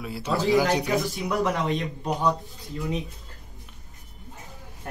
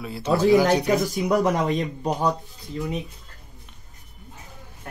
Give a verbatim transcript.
ये और जो ये नाइट का जो सिंबल बना हुआ है ये बहुत यूनिक